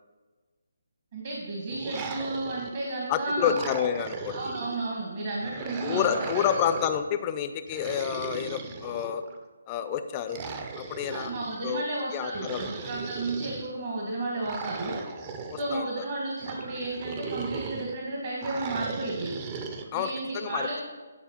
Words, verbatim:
అంటే busy schedule అంటే గనక అతిథులొచ్చారు అనుకోండి. అవునవును. మీరన్నట్టు దూర దూర ప్రాంతాల నుండి ఇప్పుడు మీ ఇంటికి ఆహ్, ఏదో ఆహ్, ఆహ్, వచ్చారు. అప్పుడు ఆ! ఎలా? మా వదిన ఇప్పుడు వాళ్ళే ఈ వస్తారు. ఆచారాలు దూర ప్రాంతాల నుంచి ఎక్కువగా మా వదిన వాళ్ళే వస్తారు. సో, వస్తా మా వదిన ఉంటారు. వాళ్ళొచ్చినప్పుడు ఏంటంటే కంప్లీట్‌గా డిఫరెంట్‌గా టైమ్ టేబుల్ మారిపోయిద్ది. అవును. ఏంటి ఖచ్చితంగా వాళ్ళే మారిపోతుంది.